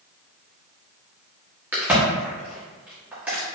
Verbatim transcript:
(no speech)